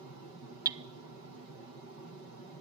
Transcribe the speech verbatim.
(no speech)